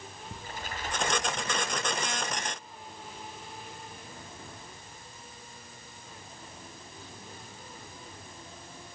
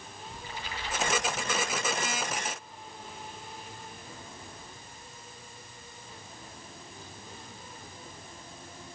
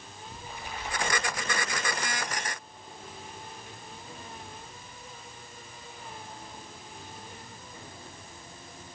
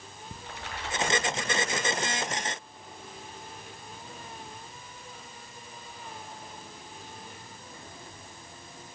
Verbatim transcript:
(no speech)